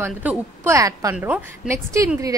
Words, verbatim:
வந்துட்டு உப்பு ஆட் பண்றோம். Next ingredient